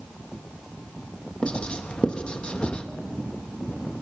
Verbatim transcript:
(no speech)